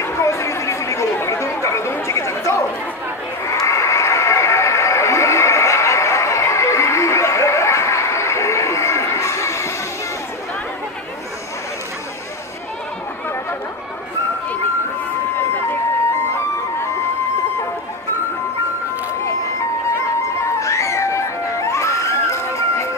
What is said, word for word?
Kau sini-sini guru, kalau kalau dong cikgu cakap tahu.